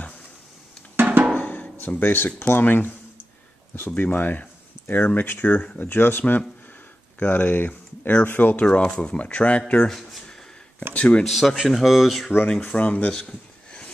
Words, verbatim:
Some basic plumbing. This will be my air mixture adjustment. Got a air filter off of my tractor. Got two inch suction hose running from this